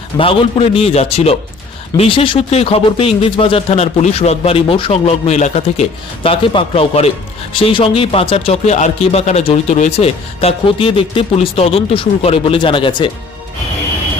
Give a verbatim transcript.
ভাগলপুরে নিয়ে যাচ্ছিল। বিশেষ সূত্রে খবর পেয়ে ইংরেজবাজার থানার পুলিশ রথবাড়ি মোড় সংলগ্ন এলাকা থেকে তাকে পাকড়াও করে। সেই সঙ্গেই পাচার চক্রে আর কে বা কারা জড়িত রয়েছে তা খতিয়ে দেখতে পুলিশ তদন্ত শুরু করে বলে জানা গেছে।